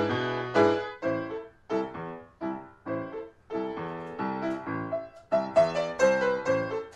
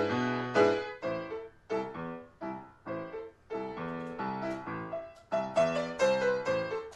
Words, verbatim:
(no speech)